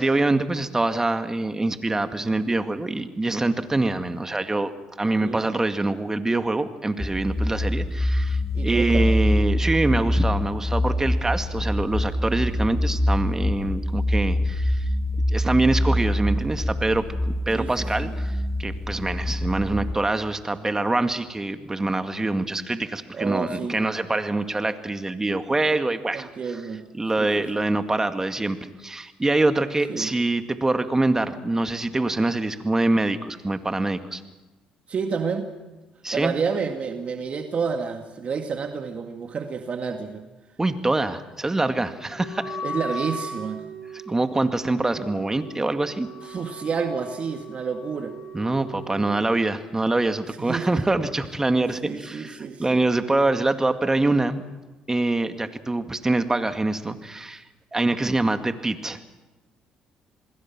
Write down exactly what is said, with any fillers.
Y obviamente pues está basada eh, e inspirada pues en el videojuego y, y está entretenida, men. O sea, yo, a mí me pasa al revés, yo no jugué el videojuego, empecé viendo pues la serie. Eh, sí, me ha gustado, me ha gustado porque el cast, o sea, lo- los actores directamente están eh, como que están bien escogidos, ¿sí me entiendes? Está Pedro, Pedro Pascal, que pues men, es, man es un actorazo, está Bella Ramsey, que pues man ha recibido muchas críticas porque Oh, no, que sí, no se parece mucho a la actriz del videojuego y bueno, entiendo. lo de, lo de no parar, lo de siempre. Y hay otra que Sí. sí te puedo recomendar, no sé si te gustan las series como de médicos, como de paramédicos. Sí, también. En ¿Sí? realidad me, me, me miré todas las Grey's Anatomy con mi mujer que es fanática. Uy, toda, esa es larga. Es larguísima. ¿Cómo cuántas temporadas? ¿Como veinte o algo así? Uf, si algo así, es una locura. No, papá, no da la vida, no da la vida, eso tocó, Sí, mejor dicho, planearse, sí, sí, sí, sí. planearse para vérsela toda, pero hay una, eh, ya que tú pues tienes bagaje en esto, hay una que se llama The Pitt,